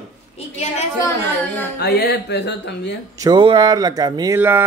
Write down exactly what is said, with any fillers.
¿Y quiénes son? Ayer empezó también. Sugar, la Camila.